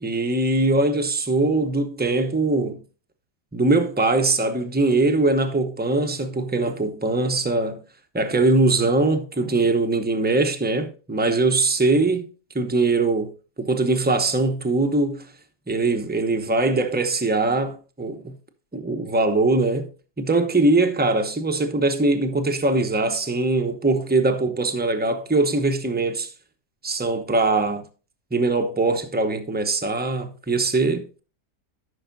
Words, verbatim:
E eu ainda sou do tempo do meu pai, sabe? O dinheiro é na poupança, porque na poupança é aquela ilusão que o dinheiro ninguém mexe, né? Mas eu sei que o dinheiro, por conta de inflação, tudo, ele, ele vai depreciar o, o, o valor, né? Então eu queria, cara, se você pudesse me, me contextualizar assim, o porquê da poupança não é legal, que outros investimentos são para de menor porte para alguém começar, ia ser.